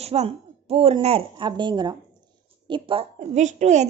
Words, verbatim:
விஸ்வம் பூர்ணர் அப்படிங்கிறோம். இப்போ விஷ்ணு